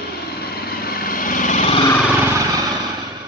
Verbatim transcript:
(no speech)